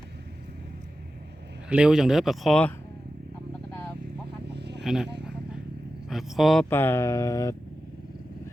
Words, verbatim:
เร็วอย่างเด้อปลาคออันน่ะปลาคอปลา